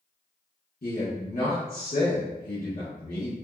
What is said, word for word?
He had not said he did not meet